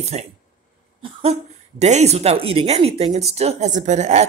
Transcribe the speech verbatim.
anything. Days without eating anything and still has a better attitude.